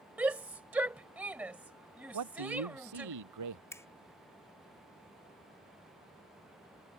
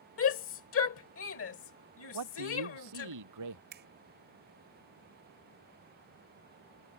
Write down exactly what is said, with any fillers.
Mister Penis, you what seem do you see, to... Grey?